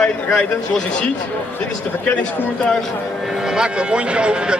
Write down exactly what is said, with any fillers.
rijden, zoals je ziet. Dit is de verkenningsvoertuig. We maken een rondje over de